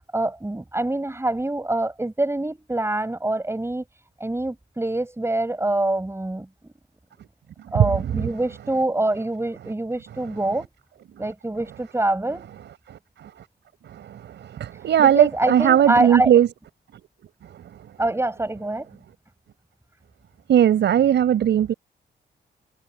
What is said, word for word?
Uh, mm, I mean, have you? Uh, is there any plan or any any place where um, uh, you wish to uh, you wish you wish to go, like you wish to travel? Yeah, Because like I I have think a I dream I place. uh, yeah, sorry, go ahead. Yes, I have a dream place.